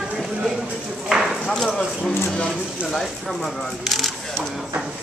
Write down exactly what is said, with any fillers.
Kameras runter, da hinten eine Live-Kamera.